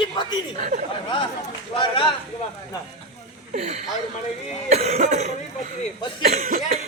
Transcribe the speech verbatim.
பத்தினி வாரா அவர் மனைவி பத்தினி பத்தினி